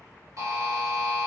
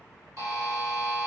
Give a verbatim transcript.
(no speech)